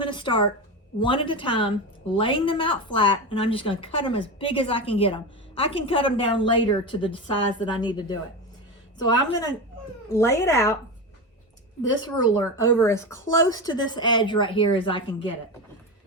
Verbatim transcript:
I'm going to start one at a time, laying them out flat, and I'm just going to cut them as big as I can get them. I can cut them down later to the size that I need to do it. So I'm going to lay it out, this ruler, over as close to this edge right here as I can get it.